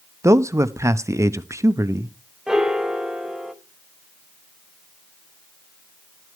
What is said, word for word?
Those who have passed the age of puberty